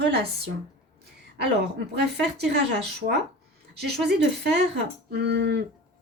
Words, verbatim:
relation. Alors, on pourrait faire tirage à choix. J'ai choisi de faire hum,